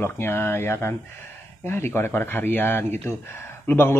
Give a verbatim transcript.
blognya ya kan, ya dikorek-korek harian gitu, lubang-lubang